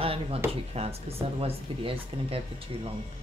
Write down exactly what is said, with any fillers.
I only want two counts because otherwise the video is going to go for too long.